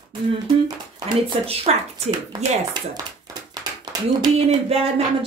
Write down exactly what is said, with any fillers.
Mm-hmm. And it's attractive. Yes. You being in bad mama